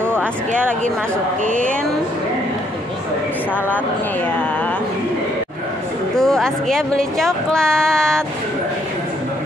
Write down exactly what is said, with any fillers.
Tuh Askia lagi masukin saladnya ya. Tuh Askia beli coklat.